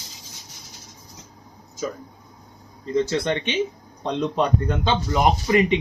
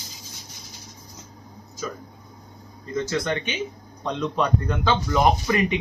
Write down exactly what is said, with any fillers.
చూడండి ఇది వచ్చేసరికి పళ్ళు పార్ట్, ఇదంతా బ్లాక్ ప్రింటింగ్.